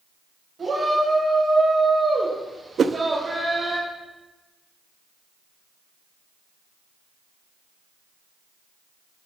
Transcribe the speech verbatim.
(no speech)